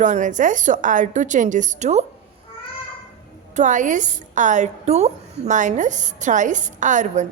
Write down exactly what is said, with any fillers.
आणायचं आहे. So R to changes to twice R to minus thrice R one.